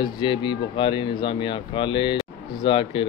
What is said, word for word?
S J B Bukhari Nizamia college, Zakir